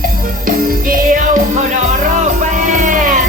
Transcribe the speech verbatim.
เกี๊ยวคอดอโร่แป้ง